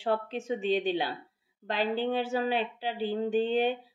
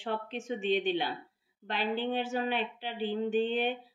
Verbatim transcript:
সব কিছু দিয়ে দিলাম। বাইন্ডিংয়ের জন্য একটা ডিম দিয়ে